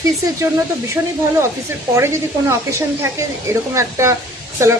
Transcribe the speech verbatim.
অফিসের জন্য তো ভীষণই ভালো। অফিসের পরে যদি কোনো অকেশন থাকে, এরকম একটা সালোয়ার